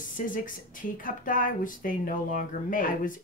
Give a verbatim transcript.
Sizzix teacup die, which they no longer make. I was